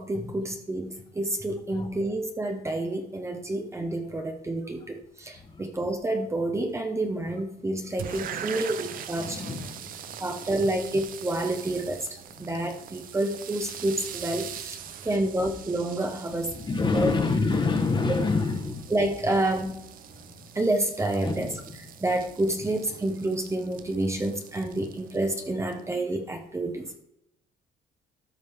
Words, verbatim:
the good sleep is to increase the daily energy and the productivity too, because that body and the mind feels like a fully recharged after like a quality rest, that people who sleeps well can work longer hours without like um, less tiredness. That good sleeps improves the motivations and the interest in our daily activities.